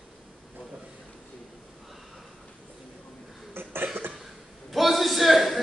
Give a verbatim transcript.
Position!